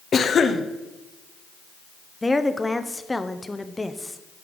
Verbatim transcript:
There the glance fell into an abyss.